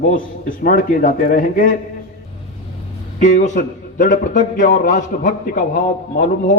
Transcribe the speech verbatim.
वो स्मरण किए जाते रहेंगे कि उस दृढ़ प्रतिज्ञ और राष्ट्रभक्ति का भाव मालूम हो।